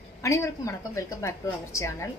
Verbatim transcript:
அனைவருக்கும் வணக்கம். Welcome back to our channel.